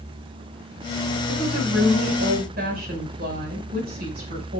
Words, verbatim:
This is a really old-fashioned fly with seats for four.